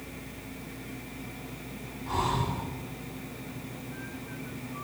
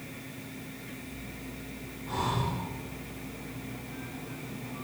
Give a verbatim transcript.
(no speech)